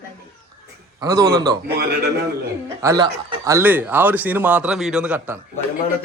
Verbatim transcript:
അങ്ങ് തോന്നുന്നുണ്ടോ? അല്ല അല്ലേ, ആ ഒരു സീന് മാത്രം വീഡിയോ ഒന്ന് കട്ടാണ്.